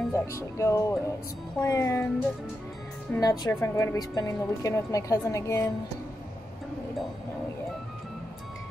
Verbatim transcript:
actually go as planned. I'm not sure if I'm going to be spending the weekend with my cousin again. We don't know yet.